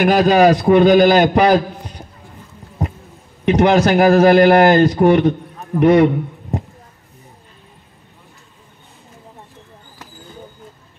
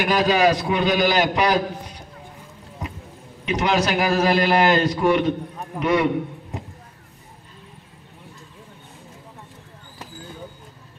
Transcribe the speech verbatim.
संघाचा स्कोर झालेला आहे पाच, इतवाड संघाचा झालेला आहे स्कोर दोन.